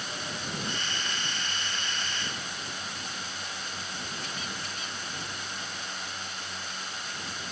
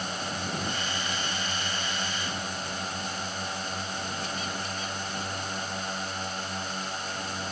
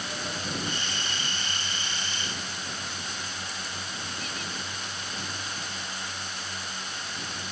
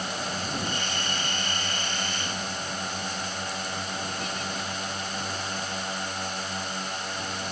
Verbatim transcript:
(no speech)